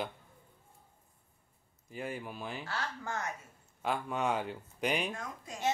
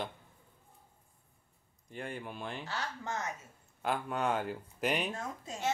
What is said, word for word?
E aí, mamãe? Armário. Armário. Tem? Não tem.